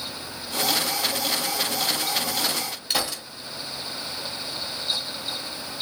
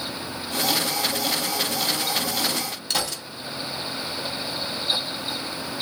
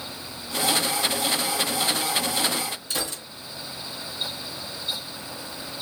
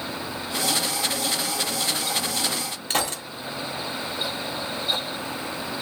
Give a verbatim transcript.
(no speech)